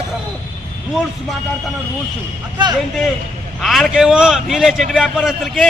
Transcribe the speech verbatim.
Rules మాట్లాడుతున్న rules ఏంటి? వాళ్ళకేమో రియల్ ఎస్టేట్ వ్యాపారస్తులకి